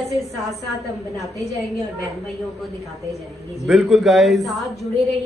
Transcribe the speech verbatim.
ऐसे साथ साथ हम बनाते जाएंगे और बहन भाइयों को दिखाते जाएंगे। बिल्कुल गाइस, साथ जुड़े रहिए।